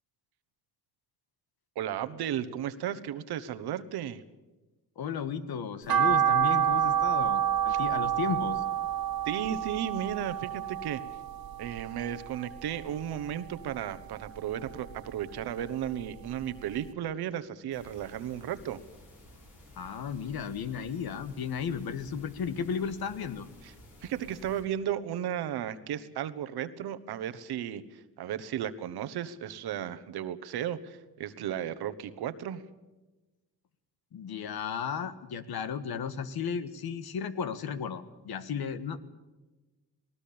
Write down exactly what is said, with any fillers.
Hola Abdel, ¿cómo estás? Qué gusto de saludarte. Hola, Huito. Saludos también. ¿Cómo has estado? Al ti- a los tiempos. Sí, sí, mira, fíjate que eh, me desconecté un momento para, para poder apro- aprovechar a ver una mi, una mi película, vieras, así, a relajarme un rato. Ah, mira, bien ahí, ah, bien ahí. Me parece súper chévere. ¿Y qué película estabas viendo? Fíjate que estaba viendo una que es algo retro, a ver si, a ver si la conoces, es ah, de boxeo, es la de Rocky cuatro. Ya, ya, claro, claro. O sea, sí, le, sí, sí recuerdo, sí recuerdo. Ya, sí le. No.